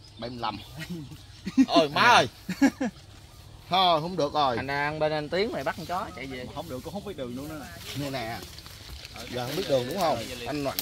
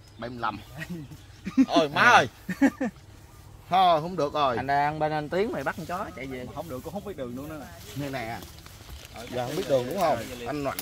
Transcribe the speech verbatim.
bảy mươi lăm. Ôi má ơi. Thôi không được rồi. Anh đang bên anh Tiến mày bắt con chó chạy về. Mà không được, con không biết đường nữa nè. Như nè. Giờ không biết đường đúng không? Anh